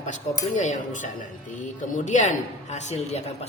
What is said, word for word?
Kampas kopinya yang rusak nanti, kemudian hasil dia kampas